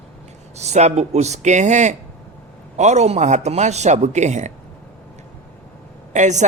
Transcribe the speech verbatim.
सब उसके हैं और वो महात्मा सबके हैं। ऐसा